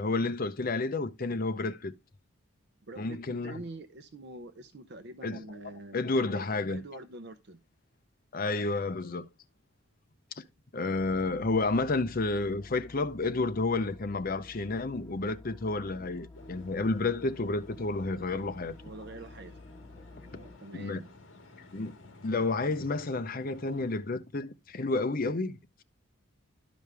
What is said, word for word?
هو اللي انت قلت لي عليه ده، والتاني اللي هو براد بيت. براد بيت ممكن التاني اسمه اسمه تقريبا إد... آه، ادوارد حاجة. ادوارد نورتون. ايوه بالظبط. آه هو عامة في فايت كلاب ادوارد هو اللي كان ما بيعرفش ينام، وبراد بيت هو اللي هي يعني هيقابل براد بيت، وبراد بيت هو اللي هيغير له حياته. هو ده غير له حياته. تمام. ما- لو عايز مثلا حاجة تانية لبراد بيت حلوة قوي قوي،